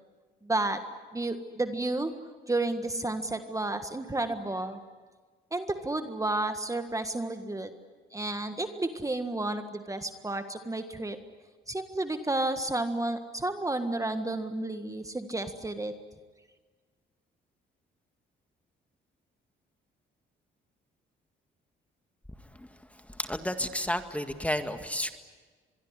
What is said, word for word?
but view, the view during the sunset was incredible, and the food was surprisingly good, and it became one of the best parts of my trip simply because someone someone randomly suggested it. And that's exactly the kind of his-